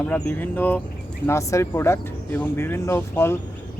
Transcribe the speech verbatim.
আমরা বিভিন্ন nursery product এবং বিভিন্ন ফল